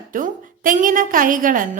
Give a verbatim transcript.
ಮತ್ತು ತೆಂಗಿನಕಾಯಿಗಳನ್ನು